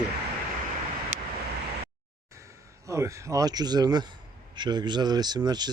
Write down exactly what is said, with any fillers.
Abi ağaç üzerine şöyle güzel resimler çizdim.